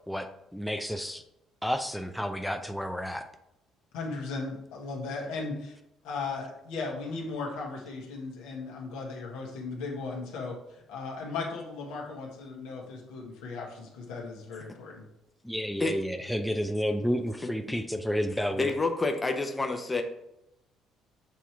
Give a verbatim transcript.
what makes us us and how we got to where we're at. one hundred percent. I love that. And uh, yeah, we need more conversations, and I'm glad that you're hosting the big one. So, uh, and Michael LaMarca wants to know if there's gluten-free options, because that is very important. Yeah, yeah, yeah. He'll get his little gluten-free pizza for his belly. Hey, real quick, I just want to say,